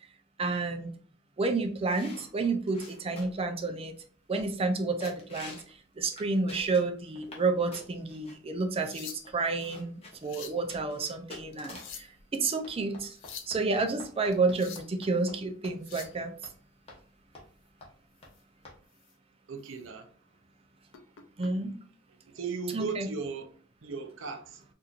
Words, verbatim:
And when you plant, when you put a tiny plant on it, when it's time to water the plant, the screen will show the robot thingy. It looks as if it's crying for water or something, and it's so cute. So yeah, I'll just buy a bunch of ridiculous cute things like that. Okay, now. Mm. So you go to Okay. your your cat